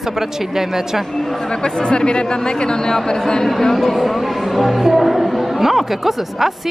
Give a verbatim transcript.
Sopracciglia invece. Beh, questo servirebbe a me che non ne ho, per esempio. No, che cosa? Ah sì.